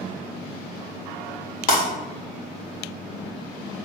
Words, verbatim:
(no speech)